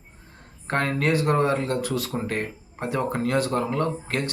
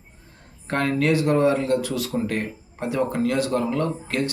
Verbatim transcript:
కానీ నియోజకవర్గాలుగా చూసుకుంటే ప్రతి ఒక్క నియోజకవర్గంలో గెలిచి